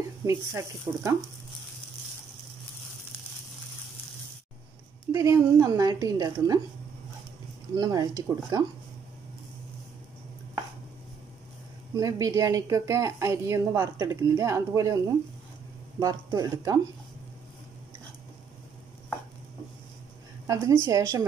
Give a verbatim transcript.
Mix ಹಾಕಿ കൊടുക്കാം. ഇതിനെ ഒന്ന് നന്നായിട്ട് ഇതിൻ്റെ അകത്തുനിന്ന് ഒന്ന് വഴറ്റി കൊടുക്കാം. നമ്മൾ ബിരിയാണിക്കൊക്കെ അരിയൊന്ന് വറുത്തെടുക്കുന്നില്ല, അതുപോലെ ഒന്ന് വറുത്ത് എടുക്കാം. അതിന് ശേഷം